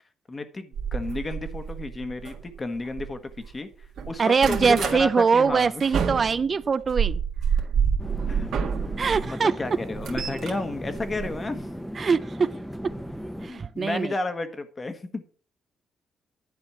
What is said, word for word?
तुमने इतनी गंदी गंदी फोटो खींची, मेरी इतनी गंदी गंदी फोटो खींची। अरे अब जैसे हो वैसे ही तो आएंगी फोटोएं। मतलब क्या कह रहे हो, मैं घटिया हूँ ऐसा कह रहे हो? हैं मैं नहीं जा रहा मैं ट्रिप पे।